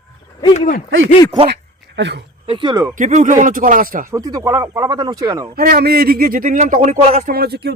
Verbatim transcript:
এই ইমান এই এই কলা এই কি হলো কেঁপে উঠলো মনে হচ্ছে কলা গাছটা সত্যি তো কলা কলা পাতা নষ্ট কেন আরে আমি এইদিকে যেতে নিলাম তখনই কলা গাছটা মনে হচ্ছে কেউ